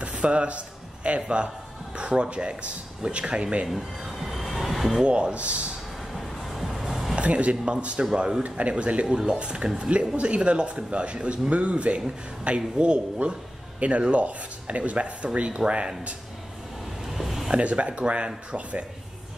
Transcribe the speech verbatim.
The first ever project which came in was, I think it was in Munster Road, and it was a little loft, it wasn't even a loft conversion, it was moving a wall in a loft, and it was about three grand. And there's about a grand profit.